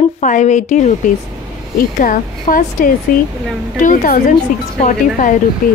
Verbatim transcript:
five eighty rupees. ఇక first AC two thousand six forty-five rupees.